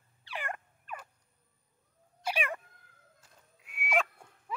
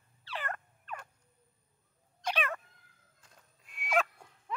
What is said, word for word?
(no speech)